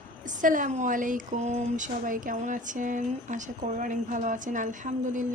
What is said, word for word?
আসসালামু আলাইকুম, সবাই কেমন আছেন? আশা করি অনেক ভালো আছেন। আলহামদুলিল্লাহ